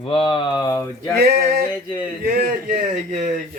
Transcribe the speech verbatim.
वाव, जास्त ये ये ये ये